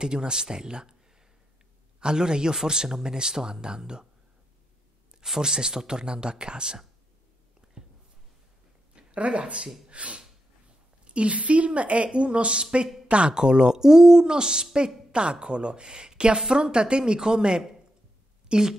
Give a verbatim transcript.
di una stella. Allora io forse non me ne sto andando. Forse sto tornando a casa. Ragazzi, il film è uno spettacolo, uno spettacolo che affronta temi come il